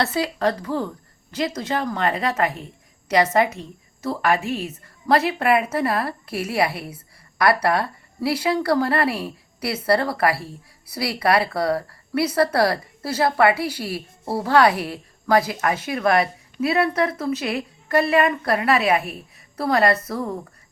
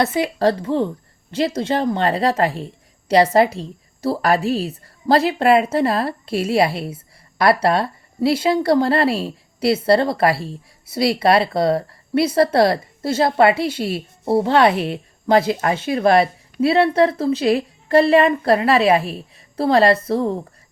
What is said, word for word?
असे अद्भुत जे तुझ्या मार्गात आहे त्यासाठी तू आधीच माझी प्रार्थना केली आहेस. आता निशंक मनाने ते सर्व काही स्वीकार कर. मी सतत तुझ्या पाठीशी उभा आहे. माझे आशीर्वाद निरंतर तुमचे कल्याण करणारे आहे. तुम्हाला सुख